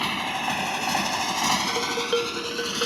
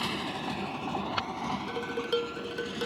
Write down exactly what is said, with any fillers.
(no speech)